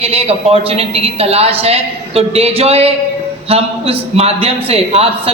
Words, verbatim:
के लिए एक अपॉर्चुनिटी की तलाश है, तो डेजॉय हम उस माध्यम से आप सब